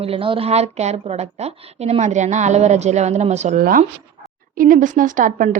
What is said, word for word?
இல்லைன்னா ஒரு hair care ப்ராடக்டாக இந்த மாதிரியான அலோவேரா ஜெல்லை வந்து நம்ம சொல்லலாம். இந்த பிஸ்னஸ் ஸ்டார்ட் பண்ணுறது